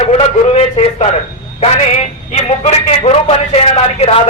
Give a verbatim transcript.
కూడా గురువే చేస్తాడు. కానీ ఈ ముగ్గురికి గురువు పని చేయడానికి రాదు.